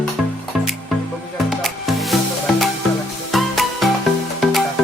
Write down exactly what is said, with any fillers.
बघू शकता